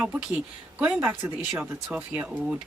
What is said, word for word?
Now, Bukky, going back to the issue of the twelve-year-old